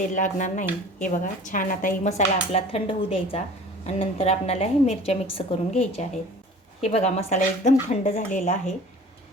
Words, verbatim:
तेल लागणार नाही। हे बघा छान। आता ही मसाला आपला थंड होऊ द्यायचा आणि नंतर आपल्याला हे मिरच्या मिक्स करून घ्यायच्या आहेत। हे बघा मसाला एकदम थंड झालेला आहे।